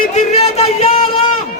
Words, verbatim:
Dirreta Yara!